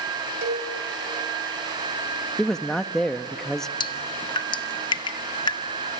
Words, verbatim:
He was not there because